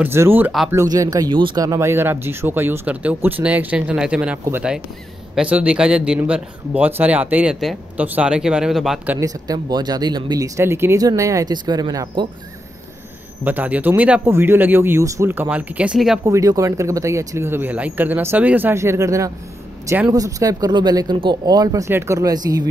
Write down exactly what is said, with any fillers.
और ज़रूर आप लोग जो है इनका यूज़ करना भाई। अगर आप जी शो का यूज़ करते हो, कुछ नए एक्सटेंशन आए थे मैंने आपको बताए। वैसे तो देखा जाए दिन भर बहुत सारे आते ही रहते हैं, तो अब सारे के बारे में तो बात कर नहीं सकते हम, बहुत ज़्यादा ही लंबी लिस्ट है। लेकिन ये जो नए आए थे इसके बारे में मैंने आपको बता दिया। तो उम्मीद है आपको वीडियो लगी होगी यूज़फुल, कमाल की। कैसी लगी आपको वीडियो कमेंट करके बताइए। अच्छी लगी तो भैया लाइक कर देना, सभी के साथ शेयर कर देना, चैनल को सब्सक्राइब कर लो, बेल आइकन को ऑल पर सेलेक्ट कर लो ऐसी ही